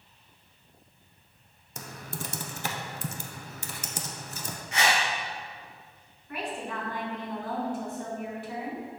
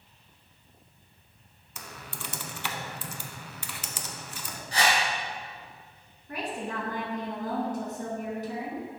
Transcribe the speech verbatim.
Grace did not mind being alone until Sylvia returned.